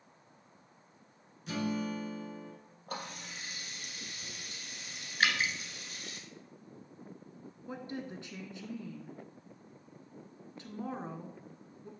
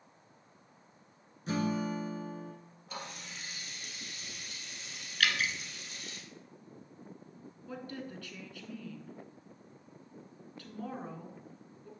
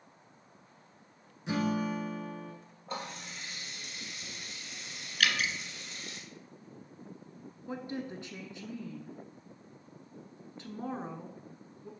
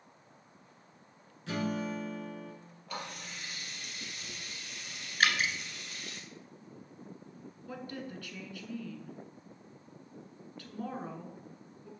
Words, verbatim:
What did the change mean? Tomorrow,